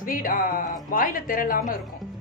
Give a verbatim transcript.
வீட் வாயில திரளாம இருக்கும்.